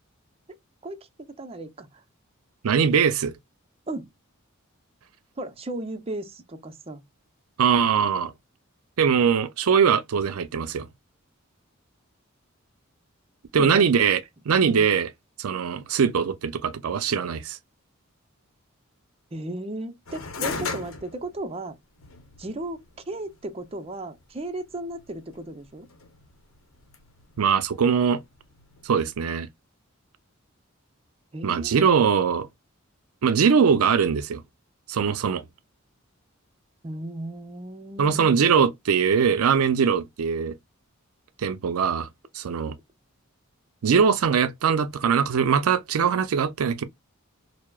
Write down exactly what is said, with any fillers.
こういう聞き方ならいいか。何ベース？うん。ほら、醤油ベースとかさ。ああー。でも、醤油は当然入ってますよ。でも何え、で、何で、その、スープを取ってるとかとかは知らないです。えー、で、で、ちょっと待って。ってことは、二郎系ってことは、系列になってるってことでしょ？まあ、そこも、そうですね。えまあ、二ー、郎、まあ、二郎があるんですよ。そもそも。うーそもそもん。二郎っていう、ラーメン二郎っていう店舗が、その、二郎さんがやったんだったかな、なんかそれまた違う話があったような気